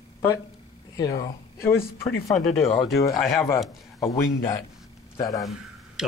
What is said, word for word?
But, you know, it was pretty fun to do. I'll do it. I have a, a wing nut that I'm